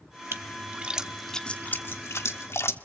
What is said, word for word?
(no speech)